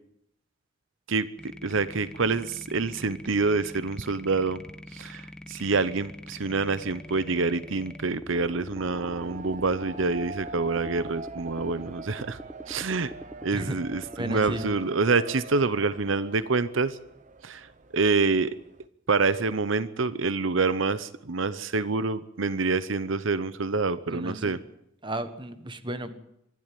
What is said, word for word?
¿Qué- o sea, que, ¿cuál es el sentido de ser un soldado si alguien, si una nación puede llegar y tin, pe- pegarles una, un bombazo y ya y ahí se acabó la guerra? Es como, ah, bueno, o sea, es, es muy Bueno, sí. absurdo. O sea, es chistoso porque al final de cuentas, eh, para ese momento, el lugar más, más seguro vendría siendo ser un soldado, pero no Una sé. so- ah, mm, ush, bueno.